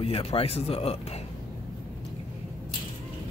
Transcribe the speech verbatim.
Yeah, prices are up.